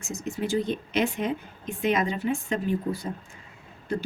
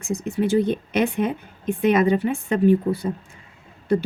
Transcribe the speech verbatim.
इसमें जो ये एस है इससे याद रखना है सब म्यूकोसा।